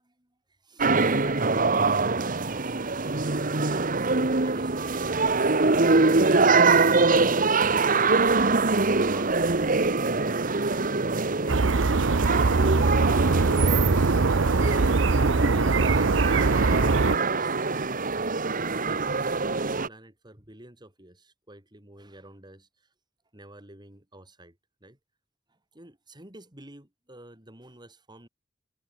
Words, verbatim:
Planet for billions of years, quietly moving around us, never leaving our sight, right? And scientists believe uh, the moon was formed